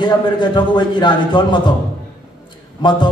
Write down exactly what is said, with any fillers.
America talk with Iran, it's all matter. Matter